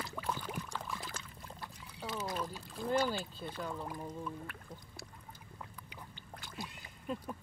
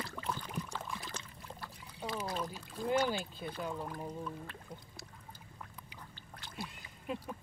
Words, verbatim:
Oh, die melkjes allemaal lopen.